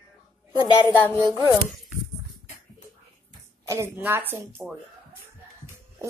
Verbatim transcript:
But there comes your groom. It is not same for you.